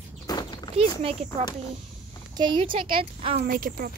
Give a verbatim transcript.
Please make it properly. Okay, you take it. I'll make it properly.